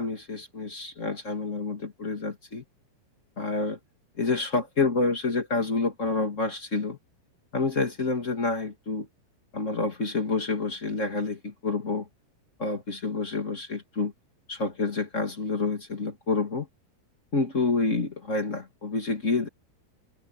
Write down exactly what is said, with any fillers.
আমি শেষমেশ আ ঝামেলার মধ্যে পড়ে যাচ্ছি। আর এই যে শখের বয়সে যে কাজগুলো করার অভ্যাস ছিল, আমি চাইছিলাম যে না একটু আমার অফিসে বসে, বসে লেখালেখি করব। বা অফিসে বসে, বসে একটু শখের যে কাজগুলো রয়েছে এগুলো করব। কিন্তু ওই হয় না। অফিসে গিয়ে